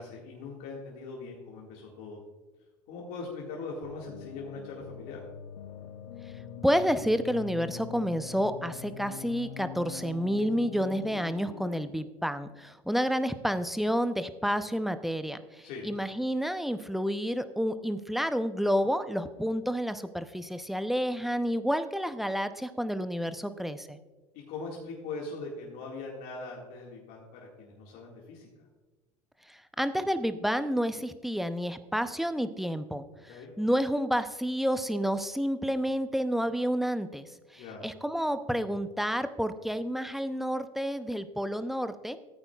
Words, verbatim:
y nunca he entendido bien cómo empezó todo. ¿Cómo puedo explicarlo de forma sencilla en una charla familiar? Puedes decir que el universo comenzó hace casi catorce mil millones de años con el Big Bang, una gran expansión de espacio y materia. Sí, Imagina influir un- inflar un globo, los puntos en la superficie se alejan, igual que las galaxias cuando el universo crece. ¿y cómo explico eso de que no había nada antes del Big Bang para quienes no saben de física? Antes del Big Bang no existía ni espacio ni tiempo. ¿Ok? No es un vacío, sino simplemente no había un antes. Es Ya. como preguntar por qué hay más al norte del polo norte